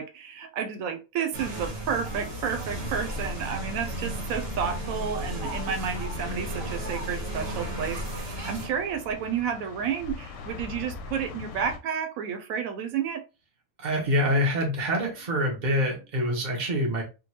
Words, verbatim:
I just like, this is the perfect, perfect person. I mean, that's just so thoughtful. And in my mind, Yosemite is such a sacred, special place. I'm curious, like when you had the ring, w- did you just put it in your backpack? Were you afraid of losing it? I, yeah, I had had it for a bit. It was actually my